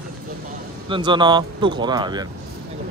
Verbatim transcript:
认真哦，入口在哪边？